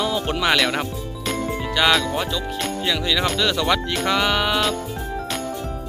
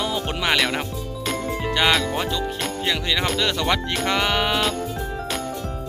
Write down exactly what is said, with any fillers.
ผลมาแล้วนะครับจากขอจบคลิปเพียงเท่านี้นะครับเด้อสวัสดีครับ